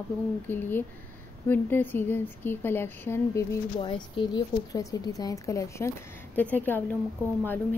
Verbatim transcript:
आप लोगों के लिए विंटर सीजन्स की कलेक्शन, बेबी बॉयज़ के लिए खूबसूरत से डिज़ाइन कलेक्शन। जैसा कि आप लोगों को मालूम है